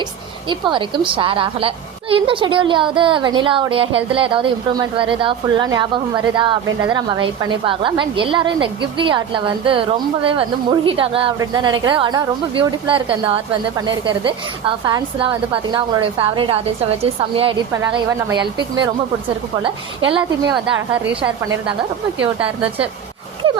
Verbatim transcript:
இப்போ வரைக்கும் ஷேர் ஆகலை. இந்த ஷெடியூல்லையாவது வெண்ணிலாவுடைய ஹெல்த்தில் ஏதாவது இம்ப்ரூவ்மெண்ட் வருதா, ஃபுல்லாக ஞாபகம் வருதா அப்படின்றத நம்ம வெயிட் பண்ணி பார்க்கலாம். அண்ட் எல்லாரும் இந்த கிவ்வி ஆர்ட்டில் வந்து ரொம்பவே வந்து மூழ்கிட்டாங்க அப்படின்னு தான் நினைக்கிறேன். ஆனால் ரொம்ப பியூட்டிஃபுல்லாக இருக்குது அந்த ஆர்ட் வந்து பண்ணியிருக்கிறது. ஃபேன்ஸ்லாம் வந்து பார்த்திங்கன்னா அவங்களுடைய ஃபேவரட் ஆர்டிஸ்ட்டை வச்சு செம்மையாக எடிட் பண்ணுறாங்க. ஈவன் நம்ம எல்பிக்குமே ரொம்ப பிடிச்சிருக்கு போல் எல்லாத்தையுமே வந்து அழகாக ரீஷேர் பண்ணியிருந்தாங்க. ரொம்ப க்யூட்டாக இருந்துச்சு.